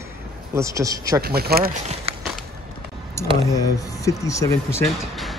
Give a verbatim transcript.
Let's just check my car. I have fifty-seven percent